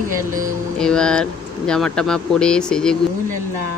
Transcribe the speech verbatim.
এবার জামাটা মা পরে সেজে গুলাম।